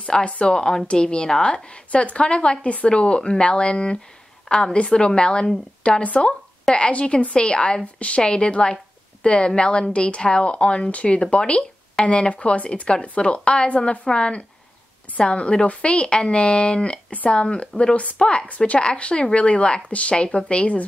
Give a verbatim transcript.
I saw on DeviantArt. So it's kind of like this little melon, um, this little melon dinosaur. So as you can see, I've shaded like the melon detail onto the body. And then of course it's got its little eyes on the front, some little feet, and then some little spikes, which I actually really like the shape of these as